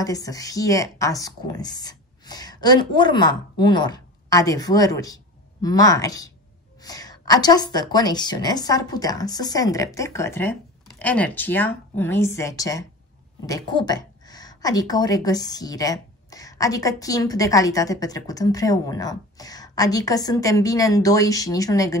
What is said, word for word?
poate să fie ascuns. În urma unor adevăruri mari, această conexiune s-ar putea să se îndrepte către energia unui zece de cupe, adică o regăsire, adică timp de calitate petrecut împreună, adică suntem bine în doi și nici nu ne gândim